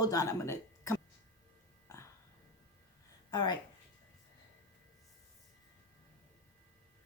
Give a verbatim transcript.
Hold on, I'm gonna come. All right.